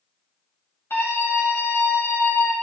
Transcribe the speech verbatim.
(no speech)